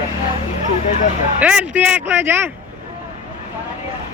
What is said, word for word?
তুই একলা যা।